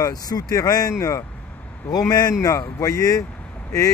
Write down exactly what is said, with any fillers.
souterraine romaine, vous voyez, et